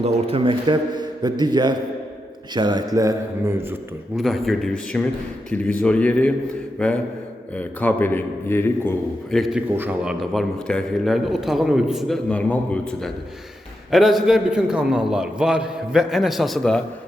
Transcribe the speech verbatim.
Orta məktəb və digər şəraitlər mövcuddur. Burada gördüyünüz kimi televizor yeri və kabeli yeri qoyulub. Elektrik qovşaqları da var müxtəlif yerlərdə. Otağın ölçüsü də normal ölçüdədir. Ərazidə bütün kanallar var və ən əsası da